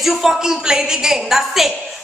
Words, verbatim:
You fucking play the game. That's it.